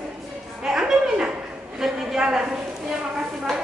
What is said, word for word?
Eh, ambil Mina. Dan di jalan. Ya, makasih banyak.